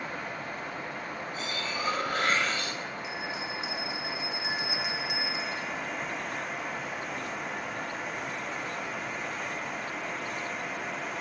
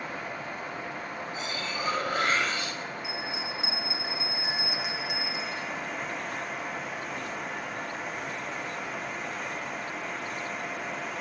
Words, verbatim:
(no speech)